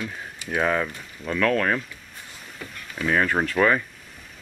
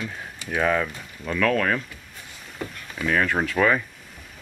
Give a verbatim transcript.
You have linoleum in the entranceway.